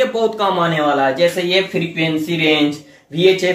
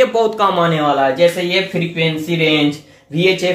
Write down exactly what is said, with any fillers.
ये बहुत काम आने वाला है, जैसे ये frequency range, V H F